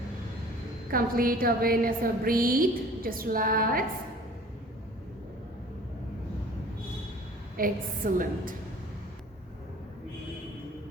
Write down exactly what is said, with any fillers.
Complete awareness of breathe. Just relax. Excellent.